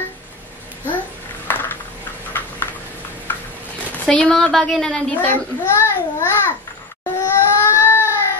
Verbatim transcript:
Huh? So, yung mga bagay na nandito...